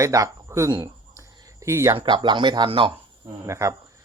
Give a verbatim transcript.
ดักพึ่งที่ยังกลับหลังไม่ทันเนาะนะครับ